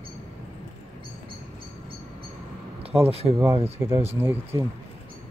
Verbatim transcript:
twaalf februari tweeduizend negentien.